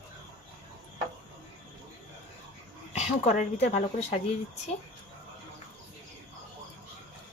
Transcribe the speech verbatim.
কড়াইয়ের ভিতরে ভালো করে সাজিয়ে দিচ্ছি।